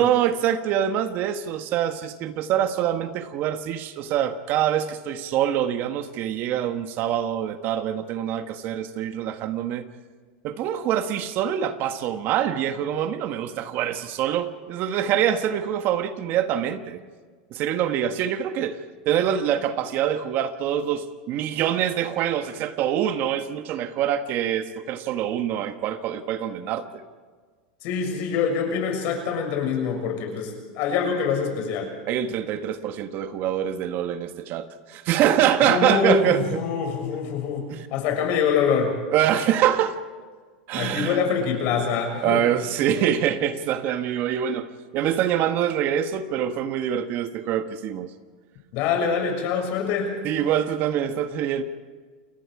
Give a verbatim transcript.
No, exacto, y además de eso, o sea, si es que empezara solamente a jugar Siege, o sea, cada vez que estoy solo, digamos que llega un sábado de tarde, no tengo nada que hacer, estoy relajándome, me pongo a jugar Siege solo y la paso mal, viejo, como a mí no me gusta jugar eso solo, dejaría de ser mi juego favorito inmediatamente, sería una obligación. Yo creo que tener la, la capacidad de jugar todos los millones de juegos, excepto uno, es mucho mejor a que escoger solo uno en cual, en cual condenarte. Sí, sí, sí, yo, yo opino exactamente lo mismo, porque pues hay algo que lo hace especial. Hay un treinta y tres por ciento de jugadores de LoL en este chat. Uf, uf, uf, uf. Hasta acá me llegó LoL. Aquí fue la Friki Plaza. A ver, sí, está amigo. Y bueno, ya me están llamando de regreso, pero fue muy divertido este juego que hicimos. Dale, dale, chao, suerte. Sí, igual tú también, estate bien.